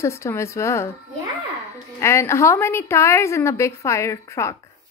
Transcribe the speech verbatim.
system as well. Yeah. And how many tires in the big fire truck?